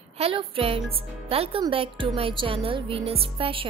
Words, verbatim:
Hello friends, welcome back to my channel Venus Fashion.